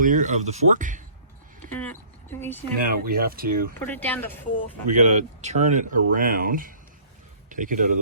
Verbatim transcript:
Clear of the fork. Uh, now we have to put it down to four. We gotta turn it around, take it out of the